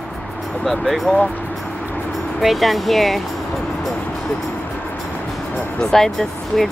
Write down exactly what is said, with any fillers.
Of that big hole? Right down here. Oh, beside this weird